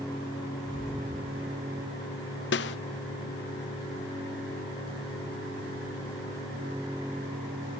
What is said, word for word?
(no speech)